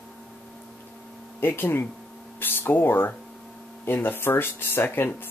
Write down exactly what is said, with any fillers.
it can score in the first, second,